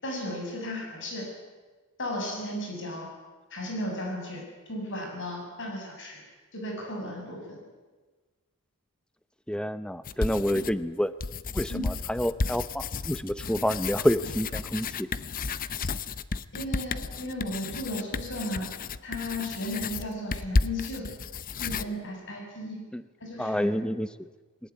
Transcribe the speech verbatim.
但是有一次他还是到了时间提交，还是没有交上去，就晚了半个小时，就被扣了很多分。天哪，真的，我有一个疑问，为什么他要他要放？为什么厨房里面会有新鲜空气？因为因为我们住的宿舍呢，它学名叫做什么 Institute， E N S I T E， 嗯啊，你你你是